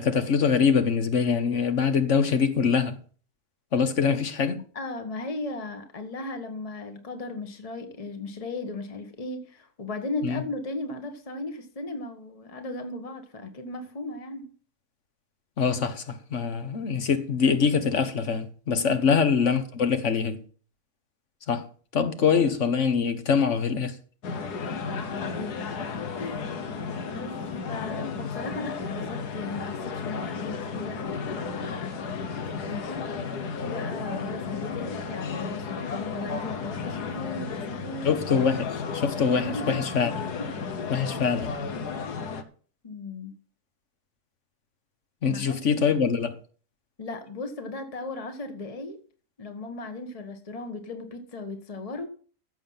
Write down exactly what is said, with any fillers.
كانت قفلته غريبة بالنسبة لي يعني بعد الدوشة دي كلها. خلاص كده مفيش حاجة. اه، ما هي قال لها لما القدر مش راي مش رايد ومش عارف ايه، وبعدين اتقابلوا مم. تاني بعدها بثواني في السينما وقعدوا جنب بعض، فاكيد مفهومة يعني. اه صح صح، ما نسيت دي دي كانت القفلة فعلا، بس قبلها اللي أنا كنت بقول لك عليها دي. صح، طب كويس والله يعني اجتمعوا في الآخر. بس ف... فبصراحة لا اتبسطت يعني، ما حسيتش ان انا حزنت فيها. وفي بقى ولا صاحبتي قالت لي على التواصل التاني وانا عايزة اتواصل اشوفه. شفته وحش، شفته وحش وحش فعلا. وحش فعلا. مم. انت بعد شفتيه طيب ولا لا؟ لا بص، بدأت اول عشر دقايق لما هم قاعدين في الرestaurant بيطلبوا بيتزا ويتصوروا،